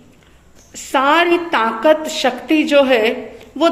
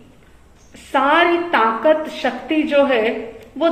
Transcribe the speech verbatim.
सारी ताकत शक्ति जो है वो